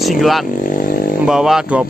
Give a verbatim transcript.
Jinglan membawa dua